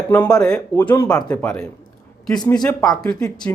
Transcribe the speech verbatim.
এক নম্বরে ওজন বাড়তে পারে। কিশমিশে প্রাকৃতিক চিনি